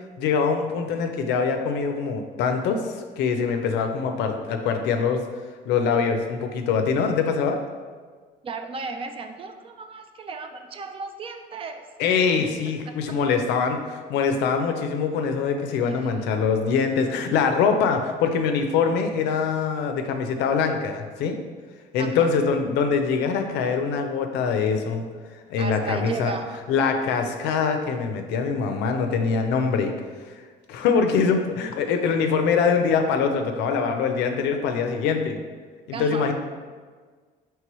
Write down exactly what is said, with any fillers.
llegaba un punto en el que ya había comido como tantos que se me empezaba como a, par- a cuartear los, los labios un poquito. ¿A ti no? ¿No te pasaba? Claro, no, y a mí me decían, no coma más que le va a manchar los dientes. ¡Ey! Sí, pues molestaban, molestaban muchísimo con eso de que se iban a manchar los dientes, la ropa, porque mi uniforme era de camiseta blanca, ¿sí? Ajá, Entonces, don- donde llegara a caer una gota de eso en la hasta ahí camisa, llegaba. la cascada que me metía mi mamá no tenía nombre. Porque eso, el, el uniforme era de un día para el otro, tocaba lavarlo el día anterior para el día siguiente. Entonces, Ajá.